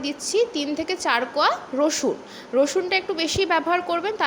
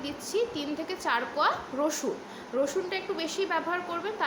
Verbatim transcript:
দিচ্ছি তিন থেকে চার কোয়া রসুন। রসুনটা একটু বেশি ব্যবহার করবেন।